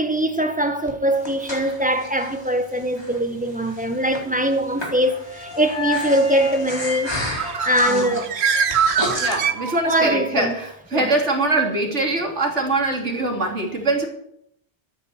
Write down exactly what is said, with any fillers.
beliefs or some superstitions that every person is believing on them. Like my mom says, it means you will get the money and uh, Yeah, which one is all these correct things. here? Whether someone will betray you or someone will give you money depends